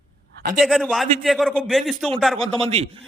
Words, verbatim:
అంతేగాని వాదించే కొరకు బెదిరిస్తూ ఉంటారు కొంతమంది.